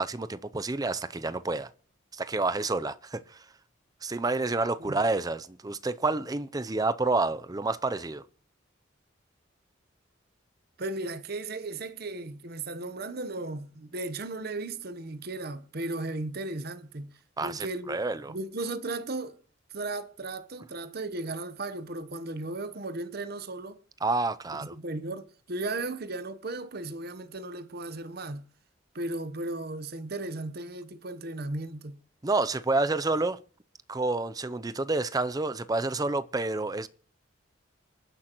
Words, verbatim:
máximo tiempo posible hasta que ya no pueda, hasta que baje sola. Usted imagínese una locura de esas. ¿Usted cuál intensidad ha probado? Lo más parecido. Pues mira que ese, ese que, que me estás nombrando, no, de hecho no lo he visto ni siquiera, pero se ve interesante, Parce, porque lo- pruébelo. yo incluso trato, tra- trato, trato de llegar al fallo, pero cuando yo veo como yo entreno solo, Ah, el claro. superior, yo ya veo que ya no puedo, pues obviamente no le puedo hacer más, pero, pero está interesante ese tipo de entrenamiento. No, se puede hacer solo, con segunditos de descanso, se puede hacer solo, pero es